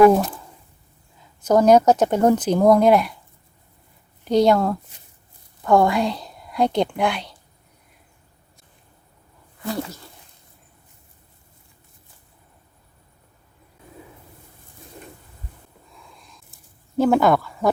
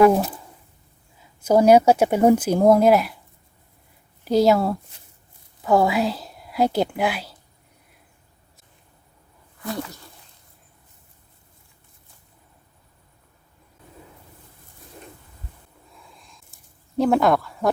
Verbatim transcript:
โซนนี้ก็จะเป็นรุ่นสีม่วงนี่แหละที่ยังพอให้ให้เก็บได้นี่นี่มันออก